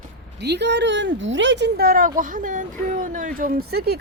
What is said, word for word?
미갈은 누래진다라고 하는 표현을 좀 쓰기가